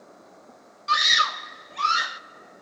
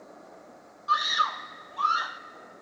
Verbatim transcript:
(no speech)